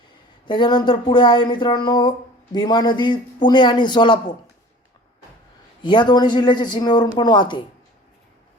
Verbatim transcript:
त्याच्यानंतर पुढे आहे मित्रांनो भीमा नदी पुणे आणि सोलापूर या दोन्ही जिल्ह्याच्या सीमेवरून पण वाहते.